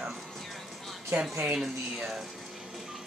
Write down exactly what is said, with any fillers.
um, campaign in the uh,